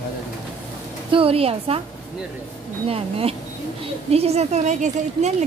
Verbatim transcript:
ثوري يا صح؟ نعم نعم ليش ثوري كيس اثنين